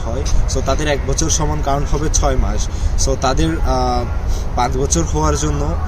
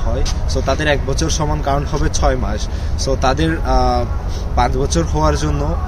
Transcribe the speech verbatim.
হয়, সো তাদের এক বছর সমান কাউন্ট হবে ছয় মাস। সো তাদের পাঁচ বছর হওয়ার জন্য